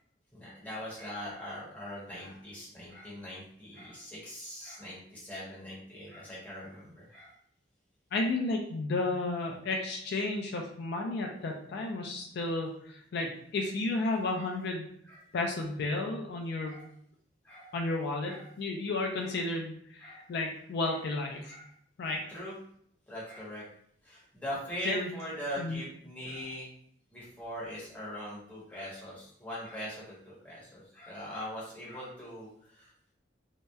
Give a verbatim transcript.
That, that was uh, ar- around nineties, nineteen ninety-six, ninety-seven, ninety-eight, as I can remember. I mean, like the exchange of money at that time was still like if you have a hundred peso bill on your on your wallet, you you are considered like wealthy life, right? True, that's correct. The fare Since for the mhm, jeepney before is around two pesos, one peso to two pesos. Uh, I was able to